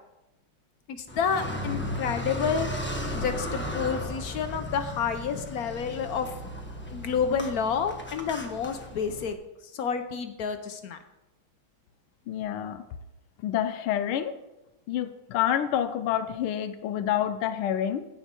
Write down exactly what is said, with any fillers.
It's the incredible juxtaposition of the highest level of global law and the most basic salty Dutch snack. Yeah, the herring. You can't talk about Hague without the herring.